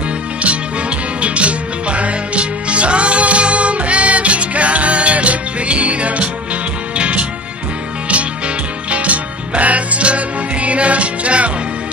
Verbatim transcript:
Just to find some man that's kinda cleaner. Pasadena town.